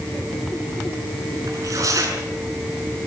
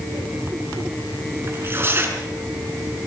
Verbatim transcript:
(no speech)